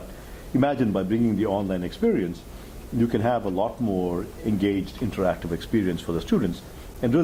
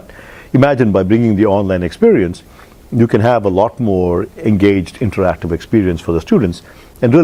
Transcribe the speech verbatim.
Imagine by bringing the online experience, you can have a lot more engaged interactive experience for the students and really